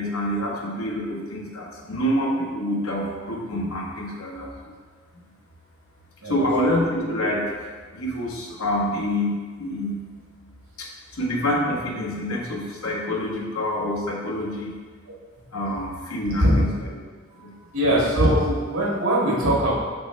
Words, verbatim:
and you have to do a lot of things that normal people would have broken and things like that. Yeah. So I would like to like give us um a, to define confidence in terms of psychological or psychology um field and things like that. Yeah, so when when we talk about